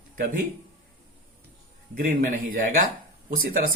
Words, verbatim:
कभी ग्रीन में नहीं जाएगा। उसी तरह से